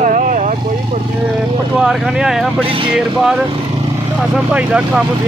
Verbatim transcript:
पटवारखाने आए हैं बड़ी देर बाद आसम भाई का काम